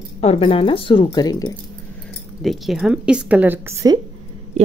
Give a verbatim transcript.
और बनाना शुरू करेंगे। देखिए हम इस कलर से